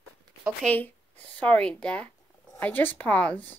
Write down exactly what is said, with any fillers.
Okay, sorry, Dad. I just paused.